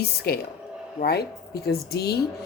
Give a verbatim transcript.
scale, right? Because D